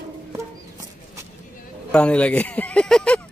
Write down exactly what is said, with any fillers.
आने लगे।